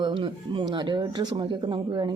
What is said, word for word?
ഒന്ന് മൂന്നാല് ഡ്രസ്സുമൊക്കെ നമുക്ക് വേണമെങ്കിൽ